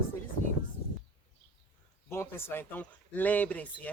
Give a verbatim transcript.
seres vivos. Bom, pessoal, então lembrem-se,